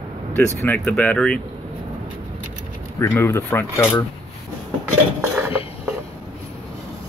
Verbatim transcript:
Disconnect the battery, remove the front cover.